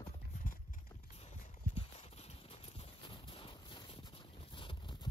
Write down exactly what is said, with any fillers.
(no speech)